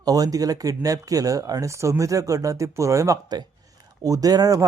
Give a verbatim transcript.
अवंतिकाला kidnap केलं आणि सौमित्राकडनं ते पुरावे मागतंय. उदयनराज